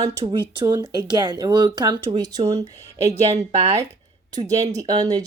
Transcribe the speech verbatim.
to return again. It will come to return again back to gain the energy